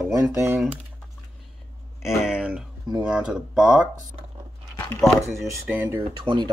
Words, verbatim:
win thing. And move on to the box. The box is your standard twenty